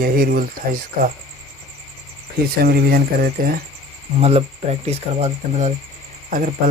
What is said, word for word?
यही रूल था इसका। फिर से हम रिवीजन कर देते हैं, मतलब प्रैक्टिस करवा देते हैं। बता दें अगर